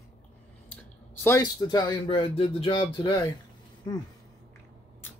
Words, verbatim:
Sliced Italian bread did the job today. Hmm.